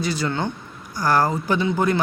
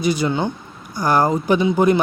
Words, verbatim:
জন্য উৎপাদন পরিমাণ